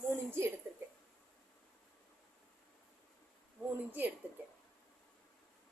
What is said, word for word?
மூணு இன்ச்சு எடுத்திருக்கேன் மூணு இன்ச்சு எடுத்திருக்கேன்